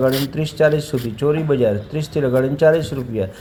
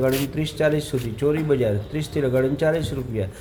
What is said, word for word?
લગાડીને ત્રીસ ચાલીસ સુધી. ચોરી બજાર ત્રીસથી લગાડીને ચાલીસ રૂપિયા.